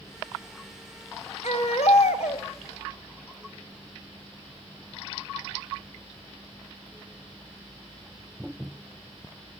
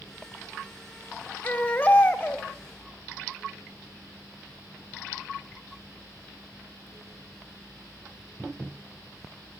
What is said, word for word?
(no speech)